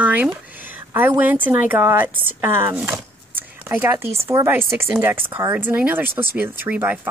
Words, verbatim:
time, I went and I got, um, I got these four by six index cards, and I know they're supposed to be the three by five.